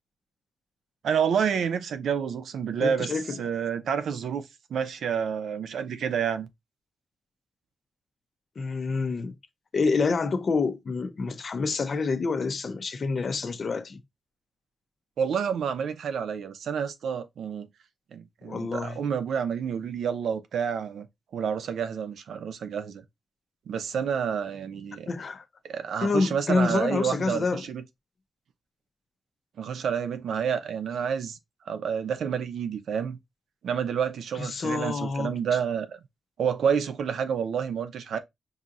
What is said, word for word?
انا والله نفسي اتجوز اقسم بالله، انت شايف بس ال- آه، انت عارف الظروف ماشيه مش قد كده يعني. مم. إيه، العيله عندكم متحمسه لحاجه زي دي ولا لسه شايفين ان لسه مش دلوقتي؟ والله هم عمالين يتحايلوا عليا، بس انا يا اسطى يعني، يعني انت والله. امي وابويا عمالين يقولوا لي يلا وبتاع، والعروسه جاهزه ومش العروسه جاهزه. بس انا يعني هخش كان مثلا كان على نظام اي العروسه واحده، جاهزه ولا ده. اخش بيت، اخش على اي بيت معايا، يعني انا عايز ابقى داخل مالي ايدي، فاهم؟ انما دلوقتي الشغل الفريلانس والكلام بالظبط. ده هو كويس وكل حاجه، والله ما قلتش حاجه،